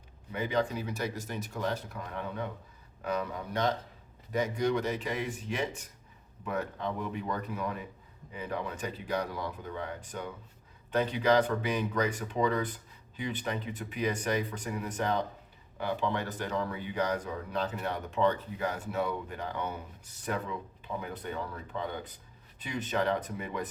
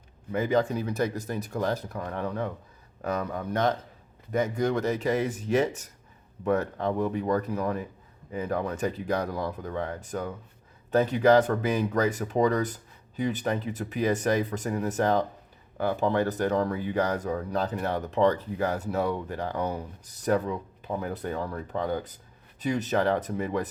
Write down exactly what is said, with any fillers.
Maybe I can even take this thing to Kalashnikov. I don't know. Um, I'm not that good with A Ks yet, but I will be working on it, and I want to take you guys along for the ride. So thank you guys for being great supporters. Huge thank you to P S A for sending this out. Uh, Palmetto State Armory, you guys are knocking it out of the park. You guys know that I own several Palmetto State Armory products. Huge shout out to Midway